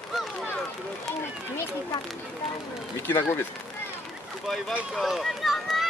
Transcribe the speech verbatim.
Miki na głowie. Kuba i walka!